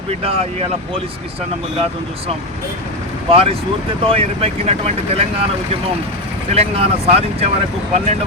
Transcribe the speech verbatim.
బిడ్డ ఇవాళ పోలీస్ కిష్టన్న ముద్రాతను చూసాం. వారి స్ఫూర్తితో ఎరుపెక్కినటువంటి తెలంగాణ ఉద్యమం తెలంగాణ సాధించే వరకు పన్నెండు